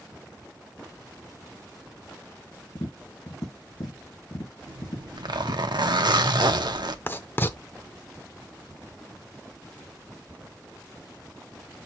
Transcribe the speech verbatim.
(no speech)